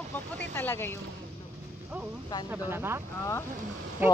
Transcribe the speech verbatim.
Maputi talaga yung Oo, sa balabak? Oo.